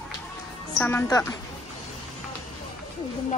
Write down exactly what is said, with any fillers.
सामान त एकदम